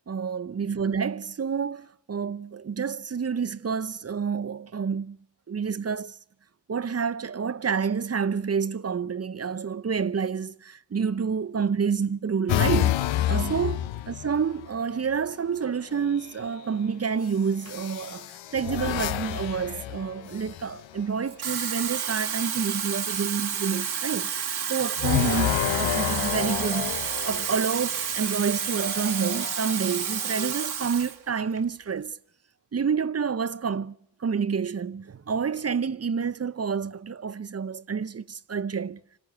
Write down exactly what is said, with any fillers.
uh, before that. So uh, just you discuss, uh, um, we discuss what have ch- what challenges have to face to company, uh, so to employees due to company's rule, right? Uh, so uh, some uh, here are some solutions uh, company can use. Uh, flexible working hours. Uh, let co- employees choose when they start and finish work within limits, right? So work from home opportunity is very good, of allows employees to work from home some days. This reduces commute time and stress. Limit after hours com- communication. Avoid sending emails or calls after office hours unless it's urgent.